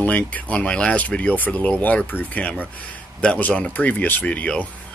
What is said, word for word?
link on my last video for the little waterproof camera. That was on the previous video.